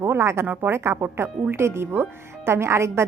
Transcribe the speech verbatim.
লাগানোর পরে কাপড়টা উল্টে দিব। তো আমি আরেকবার